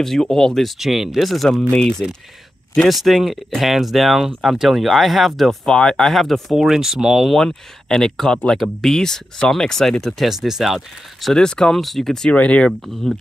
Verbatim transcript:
gives you all this chain. This is amazing. This thing, hands down, I'm telling you, I have the five, I have the four inch small one, and it cut like a beast. So I'm excited to test this out. So this comes, you can see right here,